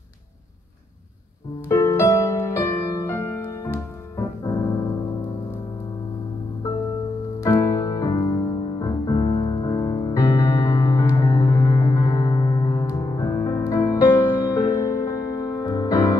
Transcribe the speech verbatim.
(no speech)